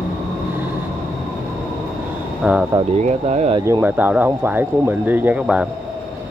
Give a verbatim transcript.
À, tàu điện nó tới rồi, nhưng mà tàu đó không phải của mình đi nha các bạn.